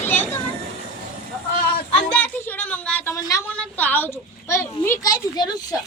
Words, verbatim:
અમદાવાદથી શેડો મંગાવ્યો, તમે ના મને તો આવજો. મેં કઈ દીધેલું છે.